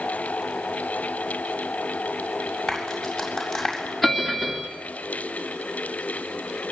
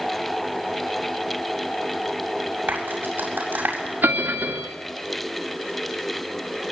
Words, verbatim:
(no speech)